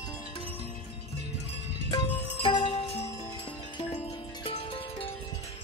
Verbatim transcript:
(no speech)